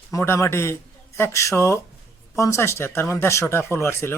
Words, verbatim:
মোটামুটি একশো পঞ্চাশটা, তার মানে দেড়শোটা ফলোয়ার ছিল।